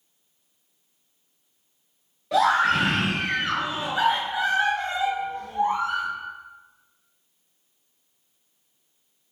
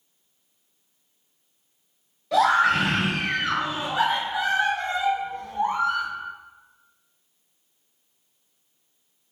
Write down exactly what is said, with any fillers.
(no speech)